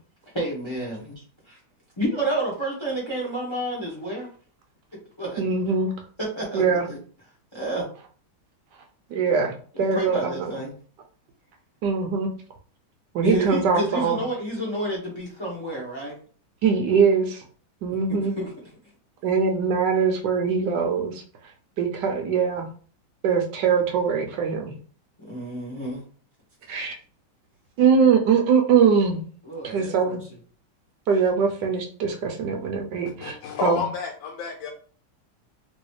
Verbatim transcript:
Amen. You know, that was the first thing that came to my mind is where? Mm-hmm. Yeah. Yeah. Yeah. Pray about that thing. Mm-hmm. When he, he comes he, off, he's, anointed, he's anointed to be somewhere, right? He is. Mm-hmm. And it matters where he goes because, yeah, there's territory for him. Mm-hmm. Mm-mm-mm-mm. Okay, so, so yeah, we'll finish discussing it whenever he. Oh, oh I'm back. I'm back. Yep.